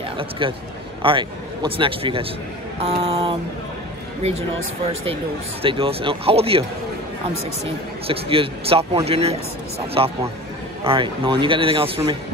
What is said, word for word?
Yeah. That's good. All right. What's next for you guys? Um, regionals for state duels. State duels. How old are you? I'm sixteen. Six, you're sophomore, junior? Yes, sophomore. Sophomore. All right, Nolan, you got anything else for me?